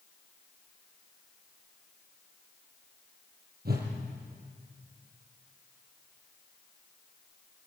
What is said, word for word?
(no speech)